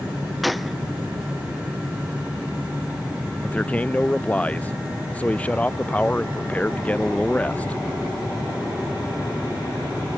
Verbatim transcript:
But there came no replies, so he shut off the power and prepared to get a little rest.